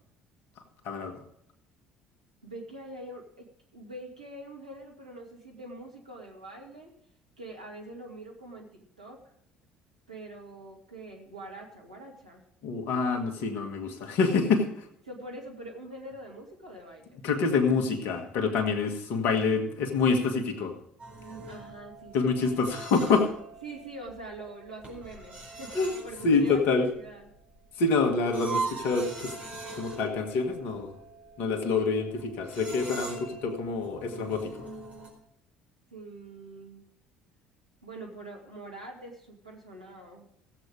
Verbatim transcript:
Dámelo. Ve que hay, hay un, eh, ve que hay un género, pero no sé si es de música o de baile, que a veces lo miro como en TikTok, pero que guaracha, guaracha. Uh, ah, no, sí, no me gusta. So, por eso, pero ¿un género de música o de baile? Creo que es de música, pero también es un baile, es muy específico. Ajá, sí, Es sí, muy sí. chistoso. Sí, sí, o sea, lo, lo hacen memes. Por Sí, total. curiosidad. Sí, no, la verdad no he escuchado pues, como tal canciones, no, no las logro identificar. Sé que suena un poquito como estrambótico. Sí. Bueno, pero Morat es súper sonado.